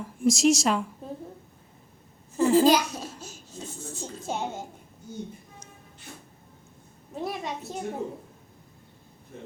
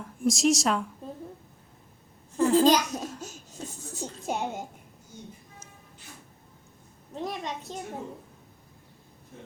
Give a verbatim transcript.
Sisa. Sisa evet. Bu ne bakıyor mu?